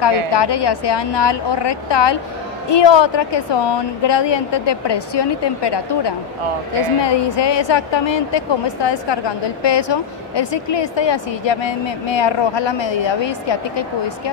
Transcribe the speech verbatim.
cavitaria, okay. ya sea anal o rectal, y otra que son gradientes de presión y temperatura. Okay. Entonces me dice exactamente cómo está descargando el peso el ciclista y así ya me, me, me arroja la medida biisquiática y cubisquiática.